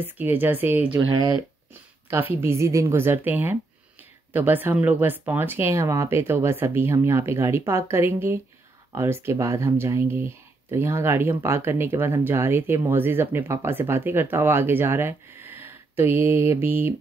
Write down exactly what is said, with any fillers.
इसकी वजह से जो है काफ़ी बिजी दिन गुजरते हैं। तो बस हम लोग बस पहुंच गए हैं वहाँ पे। तो बस अभी हम यहाँ पे गाड़ी पार्क करेंगे और उसके बाद हम जाएंगे। तो यहाँ गाड़ी हम पार्क करने के बाद हम जा रहे थे। मोज़ेज़ अपने पापा से बातें करता हुआ आगे जा रहा है। तो ये अभी